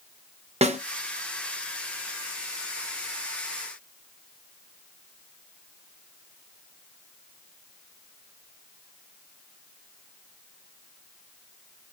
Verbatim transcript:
(no speech)